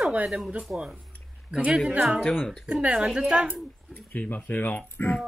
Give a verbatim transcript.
먹어야 돼 무조건. 그게 진짜. 근데 완전 짠. 이 맛이에요.